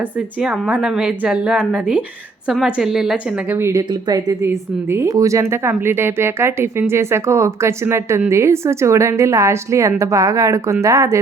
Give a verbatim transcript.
వచ్చి అమ్మ నా మీద జల్లు అన్నది. సో మా చెల్లెల్లా చిన్నగా వీడియో క్లిప్ అయితే తీసింది. పూజ అంతా కంప్లీట్ అయిపోయాక టిఫిన్ చేసాక ఓపిక వచ్చినట్టుంది. సో చూడండి లాస్ట్లీ ఎంత బాగా ఆడుకుందా. అదే